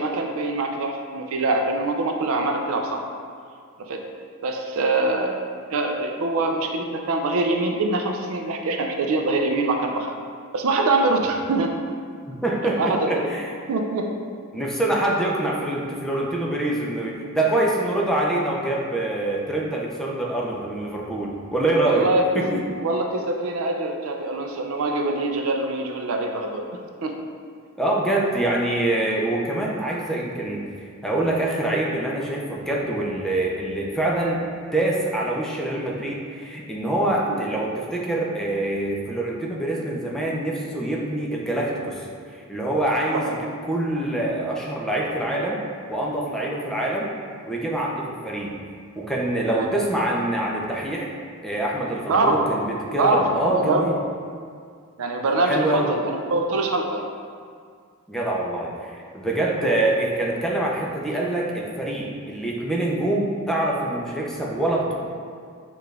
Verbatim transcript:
كان باين معاك ضعف انه في لاعب، لانه المنظومه كلها عمالة تلعب صح، عرفت؟ بس آه هو مشكلتنا كان ظهير يمين، لنا خمس سنين نحكي احنا محتاجين ظهير يمين مع كربخ، بس ما حدا عم يرد. ما حدا نفسنا حد يقنع فلورنتينو بيريز انه ده كويس انه رضى علينا وجاب ترينت الكسندر ارنولد من ليفربول، ولا ايه رايك؟ والله كسب فينا اجر جافي الونسو انه ما قبل يجي غير انه يجوا اللعيبه هذول. اه بجد يعني. وكمان عايزه يمكن اقول لك اخر عيب اللي انا شايفه بجد واللي فعلا داس على وش ريال مدريد، ان هو لو تفتكر فلورنتينو بيريز من زمان نفسه يبني الجالاكتيكوس، اللي هو عايز يجيب كل اشهر لعيبه في العالم وانظف لعيبه في العالم ويجيبها عنده في الفريق. وكان لو تسمع عن عن الدحيح احمد الفاروق كان بيتكلم اه كمان يعني برنامج ما قلتلوش حلقه جدع والله بجد. كان اتكلم عن الحته دي، قال لك الفريق اللي يتملي نجوم اعرف انه مش هيكسب ولا بطوله.